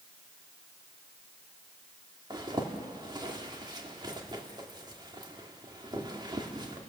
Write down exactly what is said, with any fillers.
(no speech)